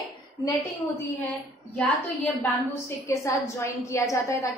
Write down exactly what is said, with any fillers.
netting होती है या तो ये बैम्बू स्टिक के साथ ज्वाइन किया जाता है ताकि